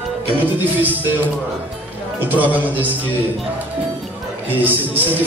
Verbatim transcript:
É muito difícil ter uma, um programa desse que, que se, se